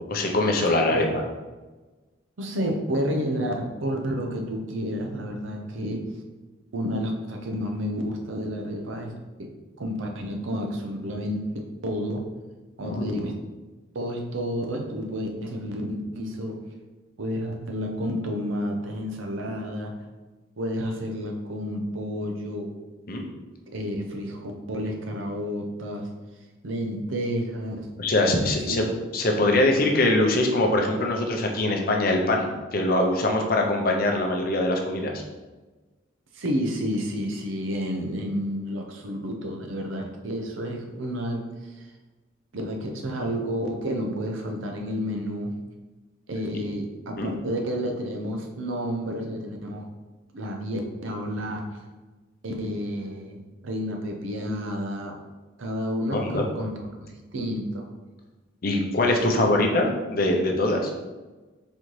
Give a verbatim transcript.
¿O se come sola la arepa? No sé, puede rellenar por lo que tú quieras. La verdad que una de las cosas que más me gusta de la arepa es que acompaña con absolutamente todo. Cuando te digo todo es todo, tú puedes hacerle un guiso, puedes hacerla con tomates, ensalada, puedes hacerla con pollo, ¿Mm? eh, frijoles, caraotas, lentejas. O sea, se, se, se podría decir que lo uséis como, por ejemplo, nosotros aquí en España el pan, que lo usamos para acompañar la mayoría de las comidas. Sí, sí, sí, sí, en, en lo absoluto. De verdad que eso es una, de verdad que eso es algo que no puede faltar en el menú. Eh, ¿Mm? Aparte de que le tenemos nombres, le tenemos la dieta o la eh, reina pepiada, cada una con, Bonito. con toques distintos. ¿Y cuál es tu favorita de, de todas?